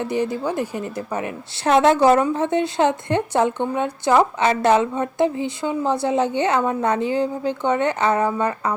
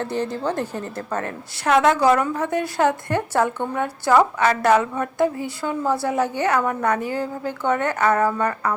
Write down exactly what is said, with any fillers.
দিয়ে দিব, দেখে নিতে পারেন। সাদা গরম ভাতের সাথে চাল কুমড়ার চপ আর ডাল ভর্তা ভীষণ মজা লাগে। আমার নানিও এভাবে করে আর আমার